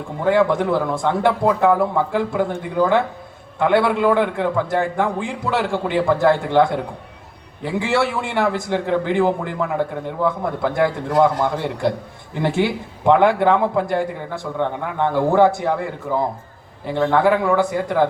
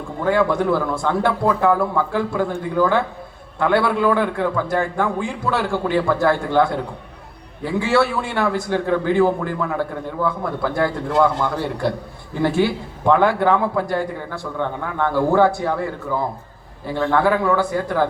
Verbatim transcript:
முறையாக பதில் வரணும். சண்டை போட்டாலும் மக்கள் பிரதிநிதிகளோட தலைவர்களோட இருக்கிற பஞ்சாயத்து தான் உயிர்ப்போட இருக்கக்கூடிய பஞ்சாயத்துகளாக இருக்கும். எங்கேயோ யூனியன் ஆஃபீஸில் இருக்கிற பிடிஓ மூலியமாக நடக்கிற நிர்வாகம் அது பஞ்சாயத்து நிர்வாகமாகவே இருக்காது. இன்னைக்கு பல கிராம பஞ்சாயத்துகள் என்ன சொல்கிறாங்கன்னா, நாங்கள் ஊராட்சியாகவே இருக்கிறோம், எங்களை நகரங்களோட சேர்த்துறாது.